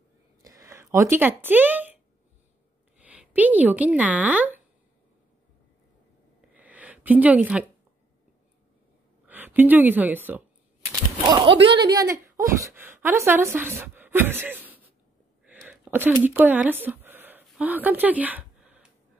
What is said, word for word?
어디 갔지? 빈이 여기 있나? 빈정이 상, 빈정이 상했어. 어, 어, 미안해, 미안해. 어, 알았어, 알았어, 알았어. 어, 자, 네 거야, 알았어. 아, 깜짝이야.